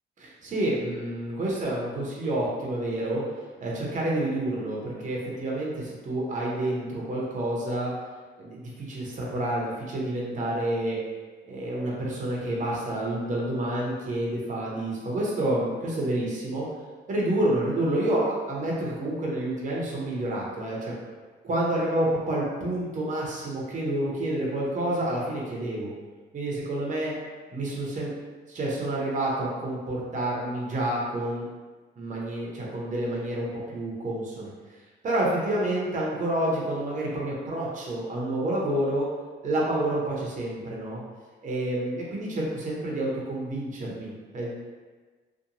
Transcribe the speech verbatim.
Sì, mhmm, questo è un consiglio ottimo, è vero, ehm, cercare di ridurlo, perché effettivamente se tu hai dentro qualcosa è d difficile straforare, difficile diventare, ehm, una persona che basta l dal domani chiede, fa, disfa. Questo mhmm, questo è verissimo. Ridurlo, ridurlo. Io a ammetto che comunque negli ultimi anni son migliorato, eh, cioè quando arrivavo proprio al punto massimo che dovevo chiedere qualcosa, alla fine chiedevo. Quindi secondo me mi son sem cioè sono arrivato a comportarmi già con manie cioè con delle maniere un po' più consone. Però effettivamente ancora oggi quando magari poi mi approccio a un nuovo lavoro, la paura un po' c'è sempre, no, ehm, e quindi cerco sempre di autoconvincermi, ehm